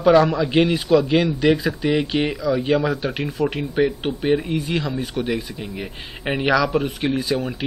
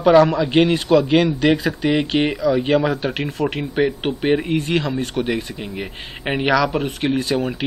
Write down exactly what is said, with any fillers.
पर हम अगेन इसको अगेन देख सकते हैं कि यह मतलब थर्टीन फोर्टीन पे तो पेयर इजी हम इसको देख सकेंगे एंड यहाँ पर उसके लिए सेवनटीन